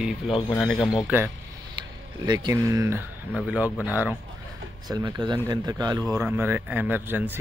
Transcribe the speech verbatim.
Vlog बनाने का मौका है, लेकिन मैं व्लॉग बना रहा हूँ। असल में कज़न का इंतकाल हो रहा है, मेरे एमरजेंसी